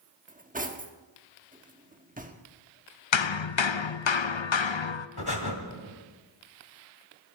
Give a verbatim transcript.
(no speech)